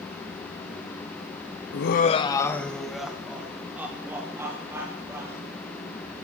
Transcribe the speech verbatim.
(no speech)